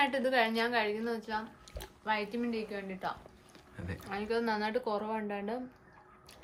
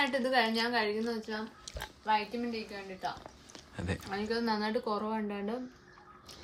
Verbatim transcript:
ഇത് ഞാൻ കഴിക്കുന്ന വെച്ചാൽ വൈറ്റമിൻ ഡിക്ക് വേണ്ടിട്ടാ. എനിക്കത് നന്നായിട്ട് കുറവുണ്ടാണ്ട്